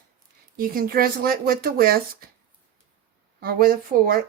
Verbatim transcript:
You can drizzle it with the whisk or with a fork.